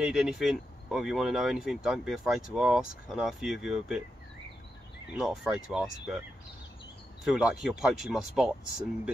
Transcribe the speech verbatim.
Need anything, or if you want to know anything, don't be afraid to ask. I know a few of you are a bit not afraid to ask, but feel like you're poaching my spots and